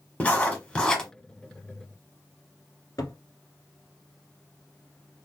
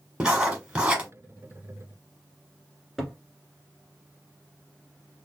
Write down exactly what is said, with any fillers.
(no speech)